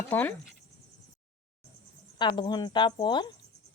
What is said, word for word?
মতন আধ ঘন্টা পর